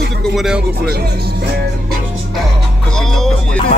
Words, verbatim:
music or whatever, but oh yeah.